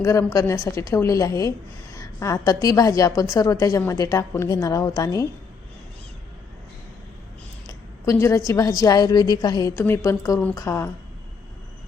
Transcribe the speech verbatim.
गरम करण्यासाठी ठेवलेली आहे. आता ती भाजी आपण सर्व त्याच्यामध्ये टाकून घेणार आहोत. आणि कुंजिराची भाजी आयुर्वेदिक आहे, तुम्ही पण करून खा.